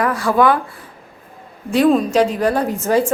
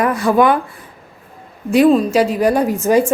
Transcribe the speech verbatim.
हवा देऊन त्या दिव्याला विझवायचं